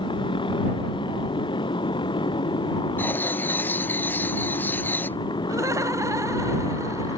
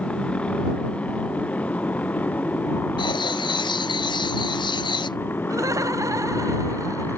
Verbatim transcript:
(no speech)